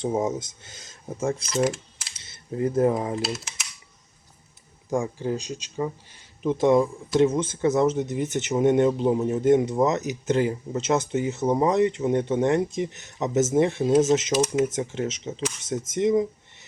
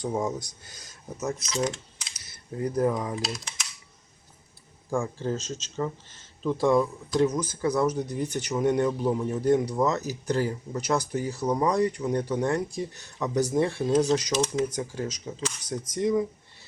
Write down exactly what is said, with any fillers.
псувались. А так все в ідеалі. Так, кришечка. Тут а, три вусика, завжди дивіться, чи вони не обломані. Один, два і три. Бо часто їх ламають, вони тоненькі, а без них не защолкнеться кришка. Тут все ціле.